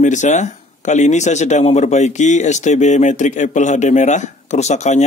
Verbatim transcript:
Pemirsa, kali ini saya sedang memperbaiki S T B Matrix Apple H D merah. Kerusakannya